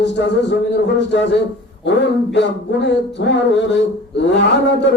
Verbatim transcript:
জমিনের ফেরেশতা আছে ওন বিয়াগুনে তোমার ওরে লানাতের